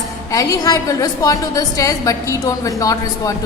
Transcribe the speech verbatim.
Aldehyde will respond to this test, but ketone will not respond to